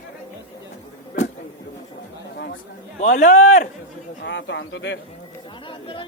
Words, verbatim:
bowler हा तो आणतो ते